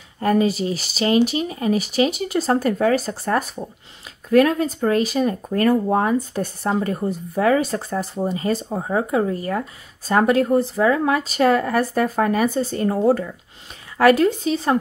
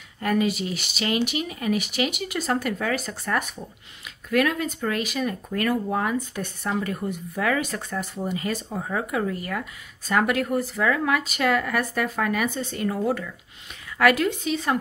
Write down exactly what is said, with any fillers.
energy is changing, and it's changing to something very successful. Queen of Inspiration and Queen of Wands, this is somebody who's very successful in his or her career, somebody who's very much uh, has their finances in order. I do see some